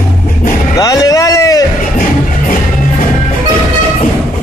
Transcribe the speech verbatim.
Dale, dale.